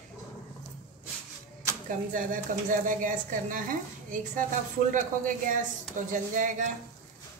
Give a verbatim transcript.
कम ज़्यादा कम ज़्यादा गैस करना है। एक साथ आप फुल रखोगे गैस तो जल जाएगा,